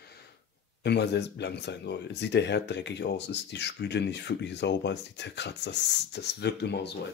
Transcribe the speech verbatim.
immer sehr blank sein soll. Sieht der Herd dreckig aus, ist die Spüle nicht wirklich sauber, ist die zerkratzt, das, das wirkt immer so, als